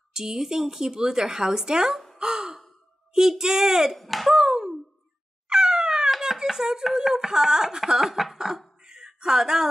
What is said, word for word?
Do you think he blew their house down? He did! Boom! 啊，那只小猪又跑跑跑跑到了